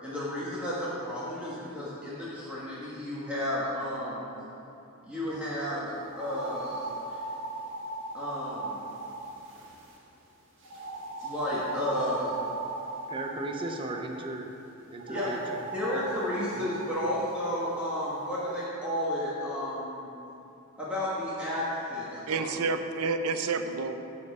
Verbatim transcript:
And the reason that's a problem is because in the Trinity you have um, you have uh, um, like uh, perichoresis or inter inter yeah perichoresis, but also um, what do they call it um, about the action inseparable.